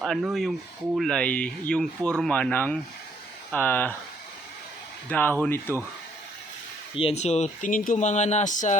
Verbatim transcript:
ano yung kulay, yung forma ng uh, dahon nito. Yan, so tingin ko mga nasa